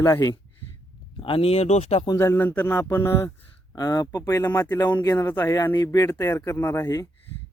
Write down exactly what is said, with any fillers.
आहे आणि डोस टाकून झाल्यानंतर ना आपण पपईला माती लावून घेणारच आहे आणि बेड तयार करणार आहे.